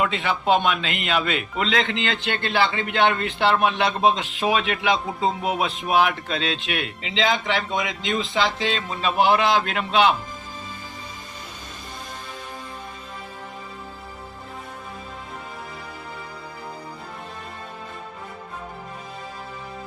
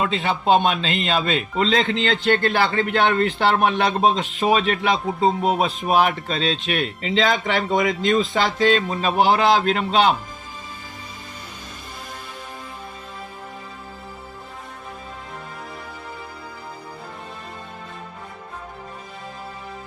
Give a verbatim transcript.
Notice આપવામાં નહીં આવે. ઉલ્લેખનીય છે કે લાકડી બજાર વિસ્તારમાં લગભગ સો જેટલા કુટુંબો વસવાટ કરે છે. ઇન્ડિયા ક્રાઇમ કવરેજ ન્યૂઝ સાથે મુન્ના વહોરા, વિરમગામ.